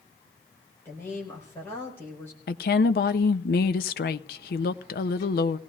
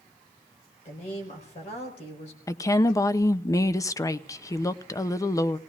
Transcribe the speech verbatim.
The name of Feralti was... Again a body made a strike. He looked a little lower.